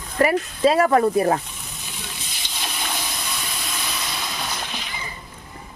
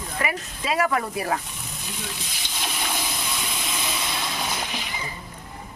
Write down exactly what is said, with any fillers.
Friends தேங்காய் பால் ஊற்றிடலாம்.